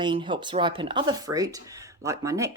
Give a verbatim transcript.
helps ripen other fruit, like my neck